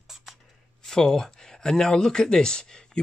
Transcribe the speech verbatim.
Four. And now look at this. You